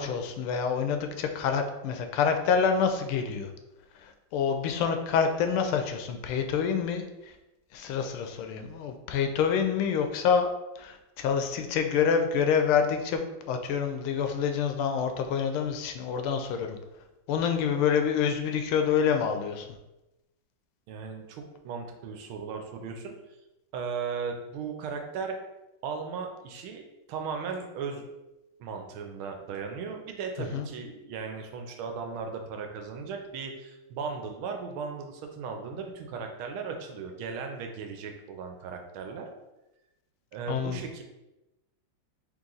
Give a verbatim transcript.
olsun veya oynadıkça karak mesela karakterler nasıl geliyor? O bir sonraki karakteri nasıl açıyorsun? Pay to win mi? Sıra sıra sorayım. O pay to win mi yoksa çalıştıkça görev görev verdikçe atıyorum League of Legends'dan ortak oynadığımız için oradan soruyorum. Onun gibi böyle bir öz birikiyor da öyle mi alıyorsun? Yani çok mantıklı bir sorular soruyorsun. Ee, bu karakter alma işi tamamen öz mantığında dayanıyor. Bir de tabii ki yani sonuçta adamlar da para kazanacak bir bundle var. Bu bundle'ı satın aldığında bütün karakterler açılıyor. Gelen ve gelecek olan karakterler. Ee, bu şekilde